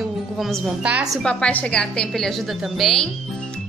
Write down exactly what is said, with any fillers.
O Hugo, vamos montar. Se o papai chegar a tempo, ele ajuda também.